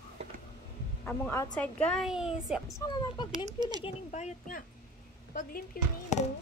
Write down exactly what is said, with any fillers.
Among outside guys. Saan na paglimpyo lagyan ng bayot nga. Paglimpyo nimo.